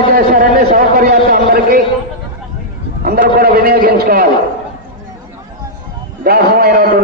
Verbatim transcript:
చేశారని సౌకర్యాలు అందరికీ అందరూ కూడా వినియోగించుకోవాలి. దాహమైనటువంటి